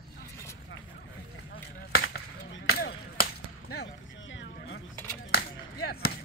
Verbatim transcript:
No. No. Yes.